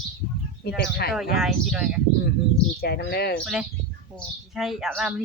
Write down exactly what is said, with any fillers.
มีแต่ไข่ต่อยายอยู่หน่อยกันอืมๆดีใจนำเด้อบ่ได้โอ้ใช่อาบน้ำ